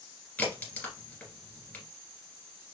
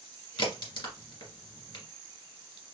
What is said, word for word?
(no speech)